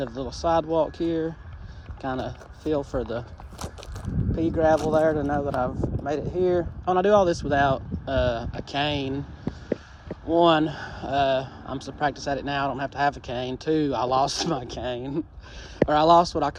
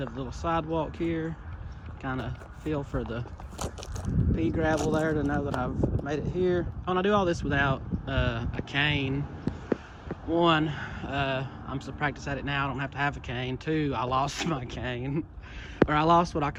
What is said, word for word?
A little sidewalk here, kind of feel for the pea gravel there to know that I've made it here. Oh, and I do all this without uh, a cane. One, uh, I'm so practiced at it now, I don't have to have a cane. Two, I lost my cane, or I lost what I